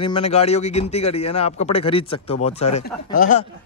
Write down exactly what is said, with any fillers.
मैंने गाड़ियों की गिनती करी है ना, आप कपड़े खरीद सकते हो बहुत सारे।